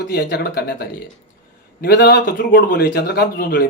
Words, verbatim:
यांच्याकडे करण्यात आली आहे. निवेदनावर कचूरगोड बोले चंद्रकांत जोंधळे